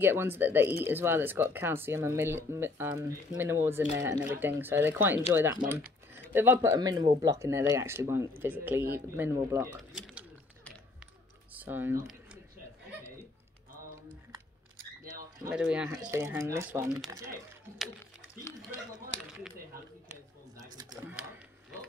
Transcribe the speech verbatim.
get ones that they eat as well that's got calcium and mil um, minerals in there and everything, so they quite enjoy that one. But if I put a mineral block in there, they actually won't physically eat the mineral block. So where do we actually hang this one?